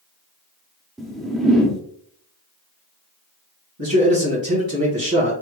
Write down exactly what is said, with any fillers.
Mister Edison attempted to make the shot,